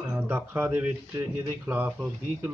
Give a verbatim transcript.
ਦਾਖਾ ਦੇ ਵਿੱਚ ਇਹਦੇ ਖਿਲਾਫ ਵੀਹ ਕਿਲੋ